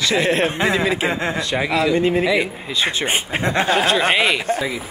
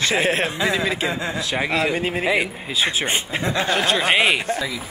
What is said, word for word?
Mini Minikin. Shaggy. Uh, mini Minikin. Hey, hey, shut your, shut your A. Shaggy.